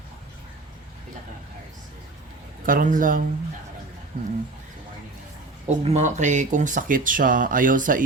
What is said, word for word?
Pila ka cars. Karon lang. Karon lang. Mm-hmm. Ugma kay kung sakit siya, ayaw sa